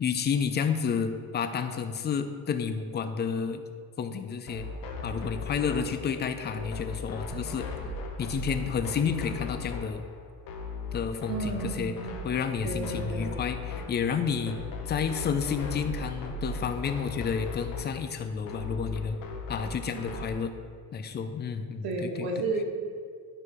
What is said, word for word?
与其你这样子把它当成是跟你无关的风景这些啊，如果你快乐的去对待它，你觉得说哦，这个是你今天很幸运可以看到这样的的风景，这些会让你的心情愉快，也让你在身心健康的方面，我觉得也更上一层楼吧。如果你的啊就这样的快乐来说，嗯，对，对对对。我是